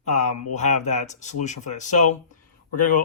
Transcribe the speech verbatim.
um, will have that solution for this. So we're going to go